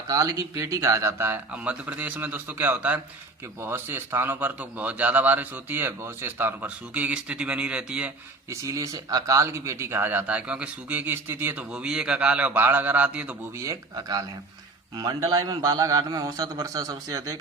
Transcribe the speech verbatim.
काल की पेटी कहा जाता है। अब मध्य प्रदेश में दोस्तों क्या होता है कि बहुत से स्थानों पर तो बहुत ज़्यादा बारिश होती है, बहुत से स्थानों पर सूखे की स्थिति बनी रहती है, इसीलिए इसे अकाल की पेटी कहा जाता है। क्योंकि सूखे की स्थिति है तो वो भी एक अकाल है और बाढ़ अगर आती है तो वो भी एक अकाल है। मंडला एवं बालाघाट में औसत वर्षा सबसे अधिक